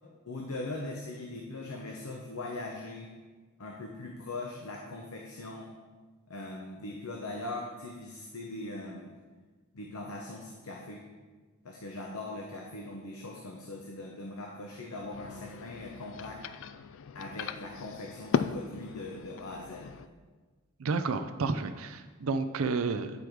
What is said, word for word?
Au-delà de d'essayer des plats, j'aimerais ça voyager un peu plus proche de la confection euh, des plats d'ailleurs, tu sais, visiter des, euh, des plantations de café, parce que j'adore le café, donc des choses comme ça, tu sais, de, de me rapprocher, d'avoir un certain contact avec la confection du produit de, de A à Z. D'accord, parfait. Donc, euh,